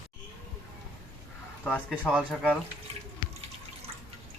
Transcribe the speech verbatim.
তো আজকে সকাল সকাল